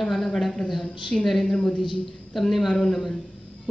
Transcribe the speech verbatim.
માનનીય વડાપ્રધાન શ્રી નરેન્દ્ર મોદીજી, તમને મારો નમન।